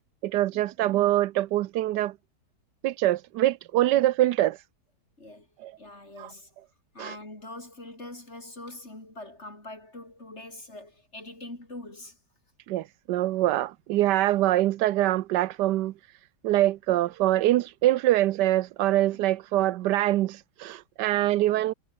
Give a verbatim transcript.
It was just about posting the pictures with only the filters. Yeah, yeah, yes. And those filters were so simple compared to today's uh, editing tools. Yes, now uh, you have uh, Instagram platform like uh, for in- influencers or else like for brands and even